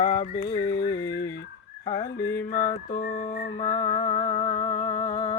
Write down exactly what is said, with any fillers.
হালিমা তোমার।